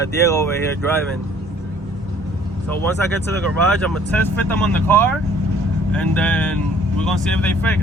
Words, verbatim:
Diego over here driving. So once I get to the garage, I'm gonna test fit them on the car, and then we're gonna see if they fit.